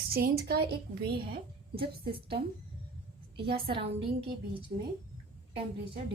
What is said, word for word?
exchange का एक वे है जब सिस्टम या सराउंडिंग के बीच में टेम्परेचर